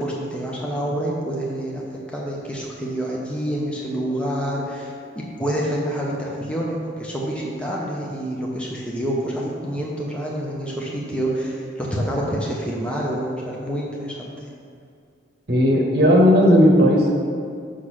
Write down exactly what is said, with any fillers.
pues te vas a la obra y puedes leer acerca de qué sucedió allí, en ese lugar, y puedes ver las habitaciones porque son visitables y lo que sucedió pues, hace quinientos años en esos sitios, los tratados que se firmaron, o sea, es muy interesante. Eh, yo al menos de mi país